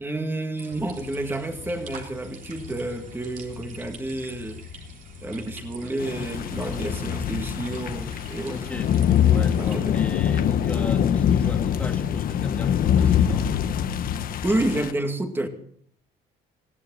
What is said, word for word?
Hmm, non, je ne l'ai jamais fait, mais j'ai l'habitude euh, de regarder euh, le beach volley, le parquet, c'est un et Ok, autres. ouais, top. Et donc, euh, si tu joues à FIFA, je suppose que tu aimes bien le foot aussi, non? Oui, oui, j'aime bien le foot.